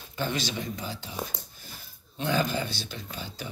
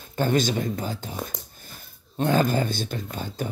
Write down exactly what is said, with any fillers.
Papi sa pagbato. Nga papi sa pagbato.